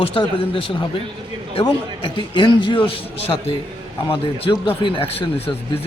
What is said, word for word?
poster presentation হবে এবং একটি এনজিওর সাথে আমাদের জিওগ্রাফি ইন অ্যাকশন রিসার্চ